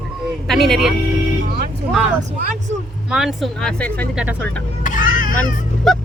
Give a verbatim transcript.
தண்ணி நிறைய monsoon monsoon ஆ சரி சந்தி கரெக்டாக சொல்லிட்டான் மான்சூன்